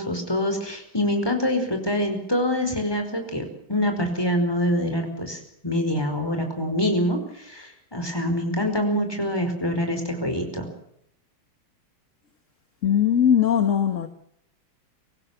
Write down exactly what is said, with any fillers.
todos, y me encanta disfrutar en todo ese lapso que una partida no debe durar pues media hora como mínimo. O sea, me encanta mucho explorar este jueguito. Mm, no, no, no